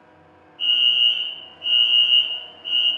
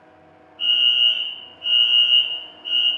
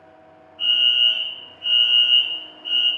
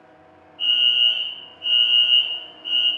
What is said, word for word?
(no speech)